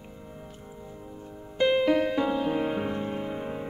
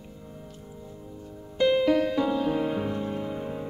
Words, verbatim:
(no speech)